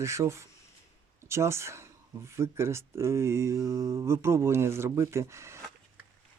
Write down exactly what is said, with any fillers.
Прийшов час використ... випробування зробити